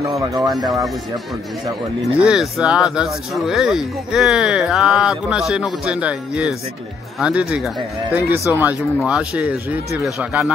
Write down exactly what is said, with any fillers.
No, Magawanda was your producer or Lina. Yes, ah, that's true. Hey, hey, ah, kuna sheno kutenda. Yes. Exactly. Anditika. Thank you so much. Muno ashe zviitire zvakanaka.